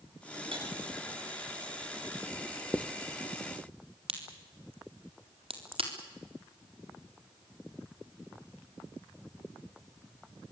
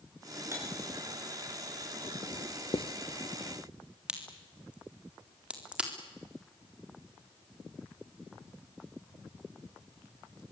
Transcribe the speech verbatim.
(no speech)